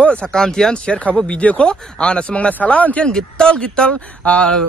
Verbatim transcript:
sakam tian share khabo video ko ana sumangna salam tian gital gital